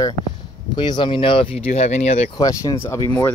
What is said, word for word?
Please let me know if you do have any other questions. I'll be more than